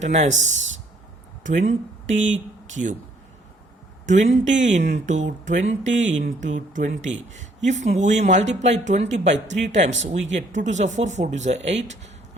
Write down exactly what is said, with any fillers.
written as twenty cube. twenty into twenty into twenty. If we multiply twenty by three times, we get two to the four, four to the eight,